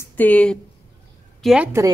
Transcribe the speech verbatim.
este pietre